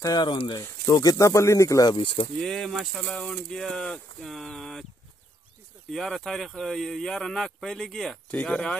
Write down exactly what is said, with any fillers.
तैयार हो जाए। तो कितना पल्ली निकला है अभी इसका? ये माशाल्लाह उन गया यार तारीख यार नाक पहले गया। ठीक है।